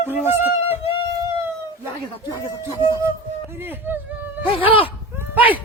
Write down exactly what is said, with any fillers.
তুই আগে যা তুই আগে যা তুই আগে যা এই খারাপ